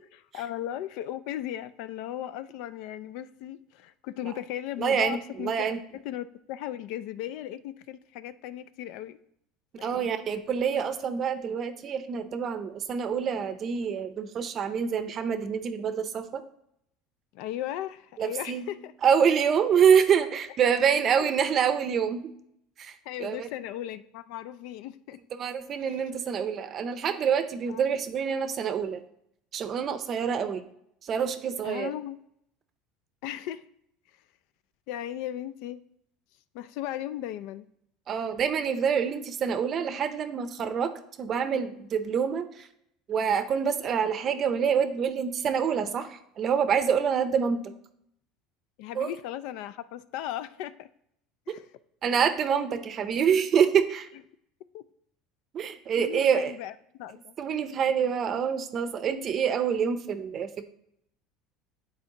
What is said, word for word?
اه والله في وفيزياء، فاللي هو اصلا يعني بصي كنت لا، متخيله الله الموضوع يعينك ابسط من الله كده، يعينك. حته التفاحه والجاذبيه لقيتني دخلت في حاجات تانية كتير قوي. اه يعني الكلية أصلا بقى دلوقتي احنا طبعا سنة أولى دي بنخش عاملين زي محمد هنيدي بالبدلة الصفراء، ايوه ايوه. لابسين أول يوم بيبقى باين قوي إن احنا أول يوم. ايوه بيبقى دول باين- سنه اولى يا جماعه معروفين. انتوا معروفين إن انتوا سنة أولى. أنا لحد دلوقتي بيفضلوا يحسبوني إن أنا في سنة أولى عشان أنا قصيرة قوي، قصيرة وشكلي صغير. اه. يا عيني يا بنتي، محسوبه عليهم دايما. اه دايما يفضلوا يقولوا لي انت في سنة أولى لحد لما اتخرجت وبعمل دبلومة، واكون بسأل على حاجة والاقي واد بيقول لي انت سنة أولى صح؟ اللي هو ببقى عايزة اقول له انا قد منطق. يا حبيبي خلاص انا حفظتها. انا قد مامتك يا حبيبي. ايه سيبيني في حالي ايه. بقى، مش ناقصه. سيبوني في حالي بقى، اه مش ناقصة. انت ايه اول يوم في ال... في